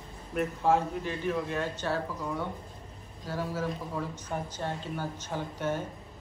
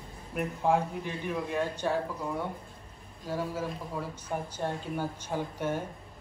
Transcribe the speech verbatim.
Breakfast भी ready हो गया है। चाय पकौड़ों, गरम गरम पकौड़ों के साथ चाय कितना अच्छा लगता है।